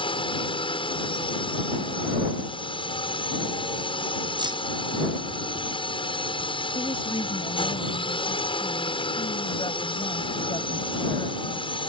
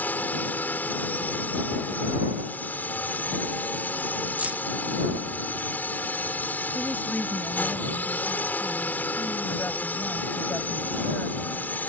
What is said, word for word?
For this reason alone, does this creed truly represent the definition